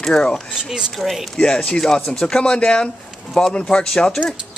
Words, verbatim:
girl. She's great. Yeah, she's awesome. So come on down, Baldwin Park Shelter.